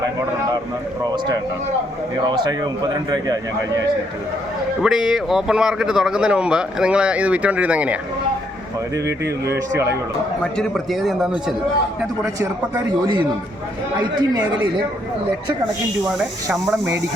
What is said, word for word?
Model ഉണ്ടായിരുന്ന robusta ഉണ്ടായിരുന്നു. ഈ റോബസ്റ്റയ്ക്ക് മുപ്പത്തിരണ്ട് രൂപയ്ക്കാണ് ഞാൻ കഴിഞ്ഞ ആഴ്ച വിറ്റത്. ഇവിടെ ഈ ഓപ്പൺ മാർക്കറ്റ് തുടങ്ങുന്നതിന് മുമ്പ് നിങ്ങൾ ഇത് വിറ്റുകൊണ്ടിരുന്നത് എങ്ങനെയാണ്? ഒരു വീട്ടിൽ ഉപേക്ഷിച്ച് കളയുള്ളൂ. മറ്റൊരു പ്രത്യേകത എന്താണെന്ന് വെച്ചാൽ ഇതിനകത്ത് കുറേ ചെറുപ്പക്കാർ ജോലി ചെയ്യുന്നുണ്ട്. ഐ ടി മേഖലയിൽ ലക്ഷക്കണക്കിന് രൂപയുടെ ശമ്പളം മേടിക്കും.